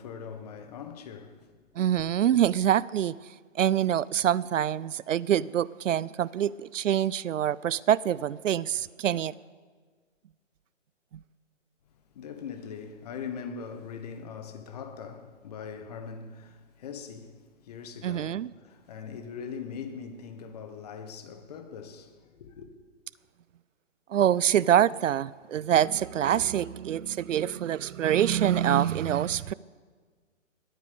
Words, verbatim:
comfort of my armchair. Mm-hmm, exactly. And you know, sometimes a good book can completely change your perspective on things, can it? Definitely. I remember reading uh, Siddhartha by Hermann Hesse years ago, Mm-hmm. and it really made me think about life's uh, purpose. Oh, Siddhartha, that's a classic. It's a beautiful exploration of, you know,